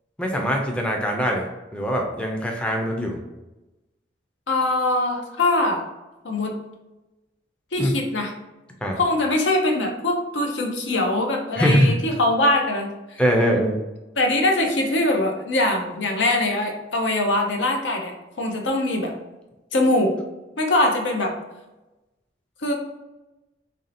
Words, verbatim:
ไม่สามารถจินตนาการได้เลยหรือว่าแบบยังคล้ายๆมนุษย์อยู่เอ่อถ้าสมมุติพี่อืมคิดนะอ่ะคงจะไม่ใช่เป็นแบบพวกตัวเขียวๆแบบอะไรที่เขาวาดกันนะเออเออเออแต่นี่น่าจะคิดให้แบบว่าอย่างอย่างแรกเลยว่าอวัยวะในร่างกายเนี่ยคงจะต้องมีแบบจมูกไม่ก็อาจจะเป็นแบบคือ